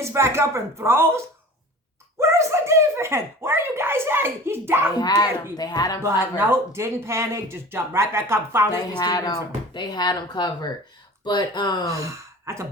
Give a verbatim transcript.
back up and throws. Where's the defense? Where are you guys at? He's down. They had him. They had him but covered. No, didn't panic. Just jumped right back up. Found they had him. They had him covered. But um, that's a